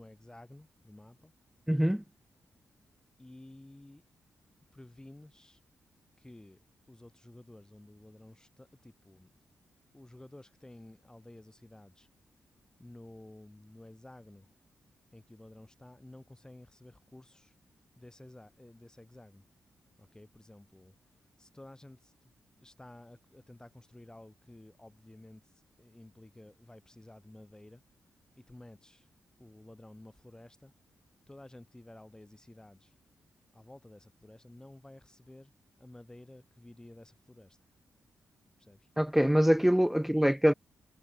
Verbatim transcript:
um hexágono no mapa. Uhum. E prevines que os outros jogadores onde o ladrão está, tipo, os jogadores que têm aldeias ou cidades no, no hexágono em que o ladrão está, não conseguem receber recursos desse, exa, desse hexágono. Ok? Por exemplo, se toda a gente está a, a tentar construir algo que obviamente implica, vai precisar de madeira, e tu metes o ladrão numa floresta, toda a gente que tiver aldeias e cidades à volta dessa floresta não vai receber a madeira que viria dessa floresta. Percebes? Ok, mas aquilo, aquilo é cada